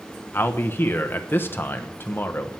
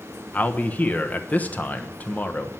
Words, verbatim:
I'll be here at this time tomorrow.